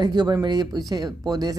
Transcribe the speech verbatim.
क्यों भाई मेरे ये पीछे पौधे से